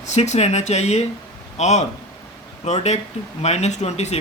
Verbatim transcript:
six रहना चाहिए और प्रोडक्ट माइनस ट्वेंटी सेवन